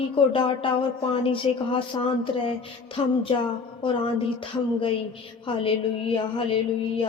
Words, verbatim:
को डांटा और पानी से कहा शांत रहे, थम जा, और आंधी थम गई। Hallelujah, hallelujah.